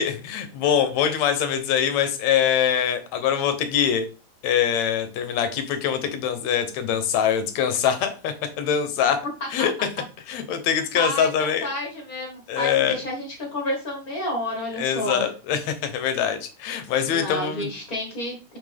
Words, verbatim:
Bom, bom demais saber disso aí, mas é, agora eu vou ter que é, terminar aqui porque eu vou ter que dan é, desca- dançar, eu descansar, dançar. Vou ter que descansar Ai, tá também. tarde mesmo. Ai, se É, deixar, a gente fica conversando meia hora, olha só. exato, é verdade. Mas viu, Não, a então gente tem que,